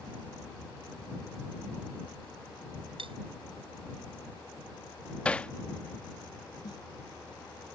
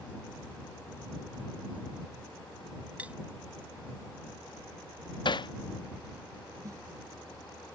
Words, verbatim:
(no speech)